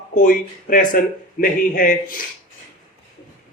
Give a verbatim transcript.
कोई प्रश्न नहीं है।